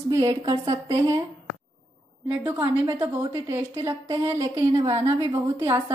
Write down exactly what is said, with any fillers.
भी ऐड कर सकते हैं। लड्डू खाने में तो बहुत ही टेस्टी लगते हैं, लेकिन इन्हें बनाना भी बहुत ही आसान